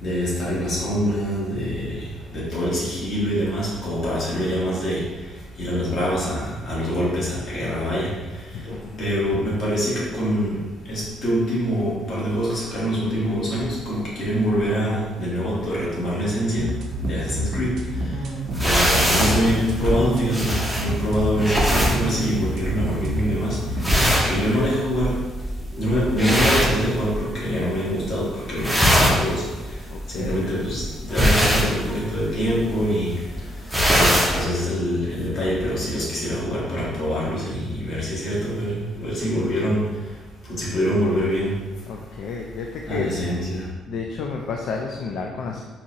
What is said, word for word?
de estar en la sombra, de, de todo exigible y demás, como para hacerlo ya más de ir a las bravas, a, a los golpes, a la guerra, vaya. Pero me parece que con este último par de cosas que sacaron los últimos dos años, como que quieren volver a de nuevo a retomar la esencia de Assassin's Creed. No he probado, fíjate, no he probado ver si volvieron a morir y demás. Yo no dejé jugar, no me dejé jugar porque ya no me ha gustado, porque simplemente pues te da un poquito de tiempo y pues, ese es el, el detalle, pero si los quisiera jugar para probarlos y, y ver si es cierto, ver, ver si volvieron, pues, si pudieron volver bien. Ok, fíjate que de hecho me pasa algo similar con las